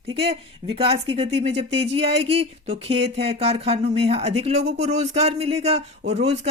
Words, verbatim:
ठीक है। विकास की गति में जब तेजी आएगी तो खेत है, कारखानों में है, अधिक लोगों को रोजगार मिलेगा और रोजगार